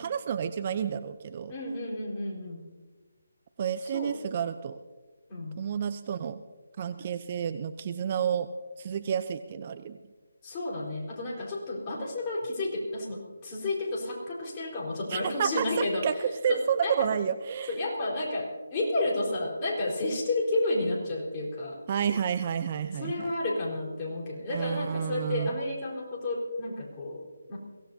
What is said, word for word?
話すのが一番いいんだろうけど、うんうんうんうんうん。やっぱ エスエヌエス があると、うん、友達との関係性の絆を続けやすいっていうのはあるよね。そうだね。あとなんかちょっと私の場合気づいてる、その続いてると錯覚してる感もちょっとあるかもしれないけど。錯覚してる、そんなことないよ。やっぱなんか見てるとさ、なんか接してる気分になっちゃうっていうか。はいはいはいはいはい。それはあるかなって思うけど、だからなんかそうやってアメリカのこと、なんかこう、ま、